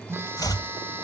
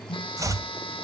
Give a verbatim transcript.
(no speech)